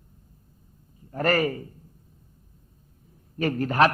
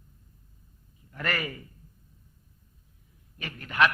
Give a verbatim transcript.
अरे ये विधाता